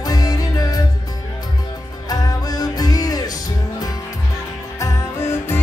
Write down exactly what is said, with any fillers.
Waiting earth, I will be there soon.